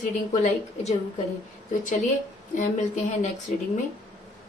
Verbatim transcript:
Reading को like जरूर करें। तो चलिए मिलते हैं नेक्स्ट रीडिंग में।